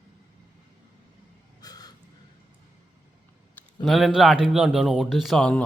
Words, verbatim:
എന്നാലും എൻ്റെ ആർട്ടിക്കിൾ കണ്ടോ, നോട്ടീസ് കാണുന്ന